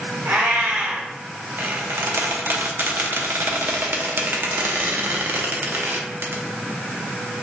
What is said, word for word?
(no speech)